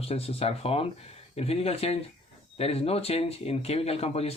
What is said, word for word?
substances are found. In physical change, there is no change in chemical composition.